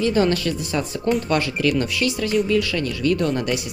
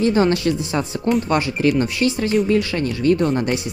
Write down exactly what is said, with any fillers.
Відео на шістдесят секунд важить рівно в шість разів більше, ніж відео на десять